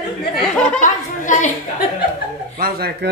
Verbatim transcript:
Mang dài cơ.